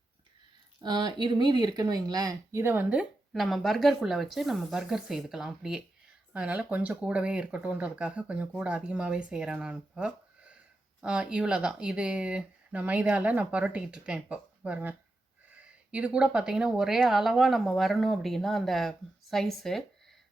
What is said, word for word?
இது மீதி இருக்குன்னு வைங்களேன், இதை வந்து நம்ம பர்கருக்குள்ளே வச்சு நம்ம பர்கர் செய்துக்கலாம் அப்படியே. அதனால் கொஞ்சம் கூடவே இருக்கட்டும்ன்றதுக்காக கொஞ்சம் கூட அதிகமாகவே செய்கிறேன் நான். இப்போ இவ்வளோ தான். இது நான் மைதாவில் நான் புரட்டிக்கிட்டு இருக்கேன் இப்போ பாருங்கள். இது கூட பார்த்திங்கன்னா ஒரே அளவாக நம்ம வரணும் அப்படின்னா அந்த சைஸு